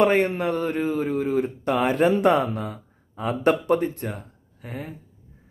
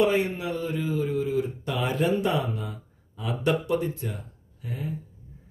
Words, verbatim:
പറയുന്നത് ഒരു ഒരു ഒരു തരം താന്ന അതപ്പതിച്ച ഏ